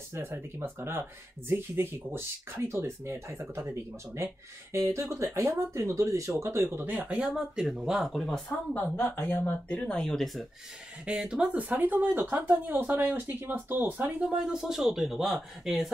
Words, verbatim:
出題されてきますから、ぜひぜひここしっかりとですね、対策立てていきましょうね。えー、ということで、誤ってるのどれでしょうかということで、誤ってるのは、これはさんばんが誤ってる内容です。えっと、まず、サリドマイド、簡単におさらいをしていきますと、サリドマイド訴訟というのは、えー